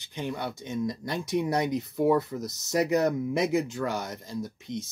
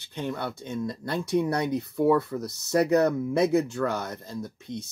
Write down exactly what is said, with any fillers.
came out in nineteen ninety-four for the Sega Mega Drive and the P C.